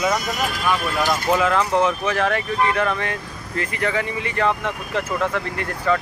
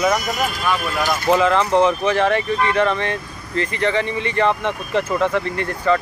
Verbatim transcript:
बोलाराम चल रहा है? हाँ बोलाराम बोलाराम भंवरकुआ जा रहा है, क्योंकि इधर हमें ऐसी जगह नहीं मिली जहाँ अपना खुद का छोटा सा बिजनेस स्टार्ट